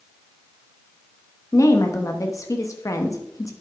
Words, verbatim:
Nee, ma ton avètz Swedish friends,